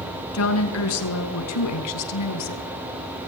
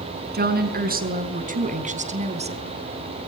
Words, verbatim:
John and Ursula were too anxious to notice it.